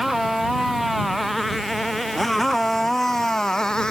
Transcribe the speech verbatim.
(no speech)